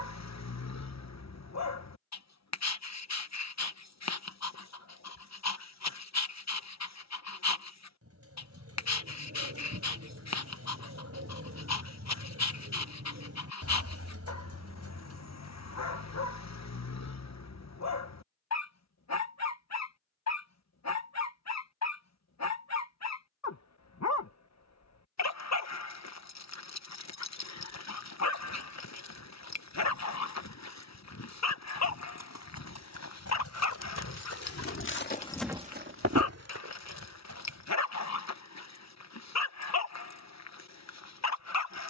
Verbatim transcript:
(no speech)